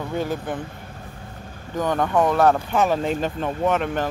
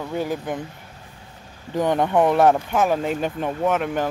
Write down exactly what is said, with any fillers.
I've really been doing a whole lot of pollinating of no watermelon.